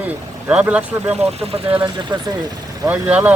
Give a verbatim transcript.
యాభై లక్షల బీమా వర్తింపజేయాలని చెప్పేసి ఇవాళ